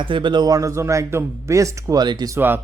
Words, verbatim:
হাতের বেলা ওড়ানোর জন্য একদম বেস্ট কোয়ালিটি। সো